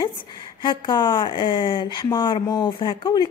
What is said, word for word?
هكا الحمار موف هكا.